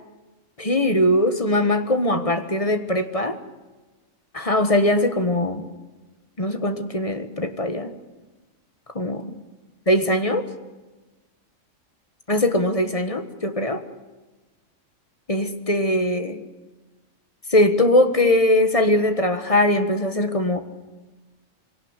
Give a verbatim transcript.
Pero su mamá como a partir de prepa, ajá, o sea, ya hace como, no sé cuánto tiene de prepa ya, como seis años, hace como seis años, yo creo, este, se tuvo que salir de trabajar y empezó a hacer como